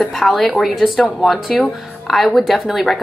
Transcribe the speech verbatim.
the palette or you just don't want to, I would definitely recommend